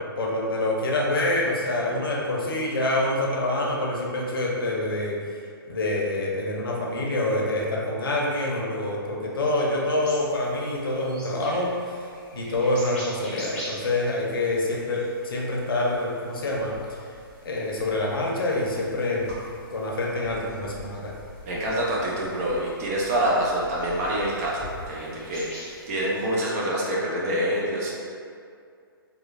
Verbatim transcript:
Por donde lo quieras ver, o sea, uno de por sí ya uno está trabajando por el simple hecho de, de- de- de tener una familia o de estar con alguien, o, o porque todo, yo todo, para mí, todo es un trabajo y todo es una responsabilidad. Entonces hay que siempre, siempre estar, ¿cómo se llama? Eh, sobre la marcha y siempre con la frente en alto, como decimos acá. Me encanta tu actitud, bro, y tienes toda la razón. También varía el caso. Hay gente que tiene muchas personas que dependen de ellos